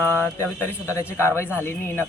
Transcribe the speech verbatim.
त्यावेळी तरी सुद्धा त्याची कारवाई झाली नाही.